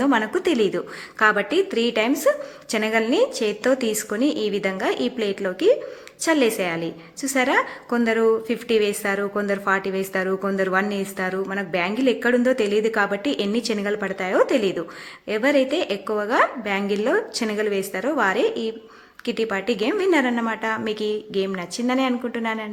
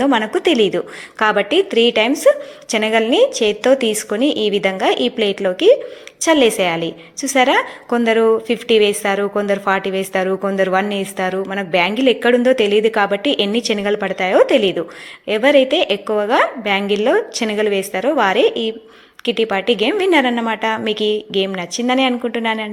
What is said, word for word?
మనకు తెలియదు. కాబట్టి త్రీ టైమ్స్ శనగల్ని చేత్తో తీసుకొని ఈ విధంగా ఈ ప్లేట్లోకి చల్లేసేయాలి. చూసారా, కొందరు ఫిఫ్టీ వేస్తారు, కొందరు ఫార్టీ వేస్తారు, కొందరు వన్ వేస్తారు. మనకు బ్యాంగిల్ ఎక్కడుందో తెలియదు కాబట్టి ఎన్ని శనగలు పడతాయో తెలియదు. ఎవరైతే ఎక్కువగా బ్యాంగిల్లో శనగలు వేస్తారో వారే ఈ కిటీ పార్టీ గేమ్ విన్నర్ అన్నమాట. మీకు ఈ గేమ్ నచ్చిందని అనుకుంటున్నానండి.